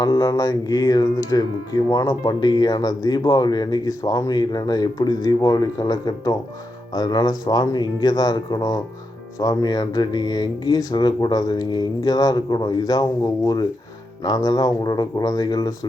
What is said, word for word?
இல்லைன்னா இங்கேயே இருந்துட்டு முக்கியமான பண்டிகையான தீபாவளி அன்னைக்கு சுவாமி இல்லைன்னா எப்படி தீபாவளி கலக்கட்டும், அதனால் சுவாமி இங்கே தான் இருக்கணும். சுவாமி அன்று நீங்கள் எங்கேயும் செல்லக்கூடாது, நீங்கள் இங்கே தான் இருக்கணும், இதான் உங்கள் ஊர், நாங்கள் தான் உங்களோட குழந்தைகள்னு சொல்லி